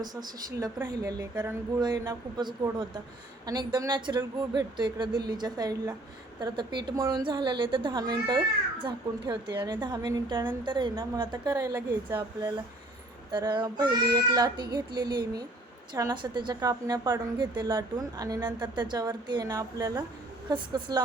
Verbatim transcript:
असं शिल्लक राहिलेले, कारण गुळ आहे ना खूपच गोड होता आणि एकदम नॅचरल गुळ भेटतो इकडं दिल्लीच्या साईडला. तर आता पीठ मळून झालेलं आहे तर दहा मिनटं झाकून ठेवते आणि दहा मिनिटानंतर आहे ना मग आता करायला घ्यायचं आपल्याला. तर पहिली एक लाटी घेतलेली आहे मी, छान असं त्याच्या कापण्या पाडून घेते लाटून आणि नंतर त्याच्यावरती आहे ना आपल्याला खसखस लावून